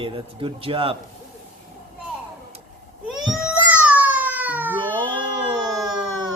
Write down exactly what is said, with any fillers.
That's a good job.